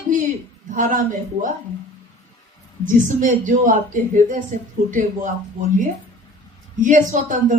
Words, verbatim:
भी धारा में हुआ है, जिसमें जो आपके हृदय से फूटे वो आप बोलिए। ये स्वतंत्र